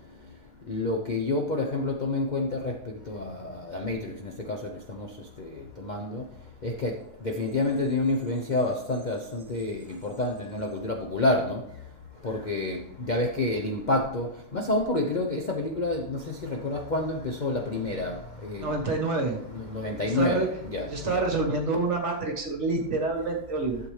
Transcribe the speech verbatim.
Lo que yo, por ejemplo, tomo en cuenta respecto a la Matrix, en este caso que estamos este, tomando, es que definitivamente tiene una influencia bastante, bastante importante, ¿no?, en la cultura popular, ¿no? Porque ya ves que el impacto, más aún porque creo que esta película, no sé si recuerdas cuándo empezó la primera. Eh, noventa y nueve. noventa y nueve, estaba, ya. Yo estaba resolviendo una Matrix, literalmente, Oliver.